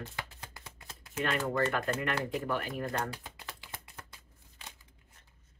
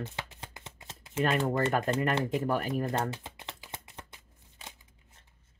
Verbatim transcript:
You're not even worried about them. You're not even thinking about any of them.